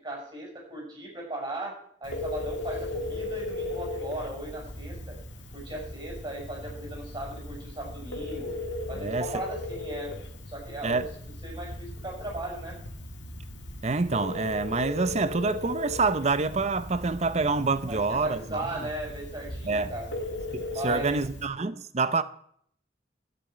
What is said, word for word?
ficar sexta, curtir, preparar, aí sabadão faz a comida e domingo volta embora, ou ir na sexta, curtir a sexta, aí fazer a comida no sábado e curtir o sábado e domingo, fazer é, uma parada assim, é, só que é, é... precisa ser mais difícil por causa do trabalho, né? É, então, é, mas assim, é tudo é conversado, daria pra, pra tentar pegar um banco mas de horas. Organizar, né? Ver certinho, é, cara. Se, se organizar antes, dá pra